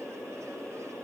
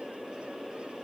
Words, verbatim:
(no speech)